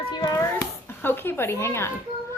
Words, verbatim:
a few hours? Okay, buddy, hang on.